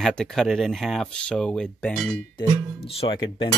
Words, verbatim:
I had to cut it in half so it bend it, so I could bend